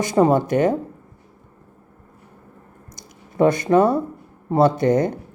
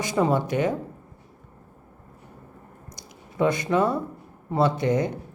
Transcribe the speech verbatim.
প্রশ্ন মতে প্রশ্ন মতে